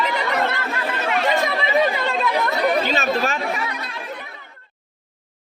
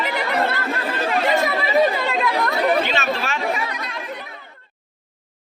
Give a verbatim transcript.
কি নাম তোমার?